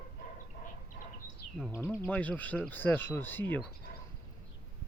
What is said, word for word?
Ну, майже все, все, що сіяв,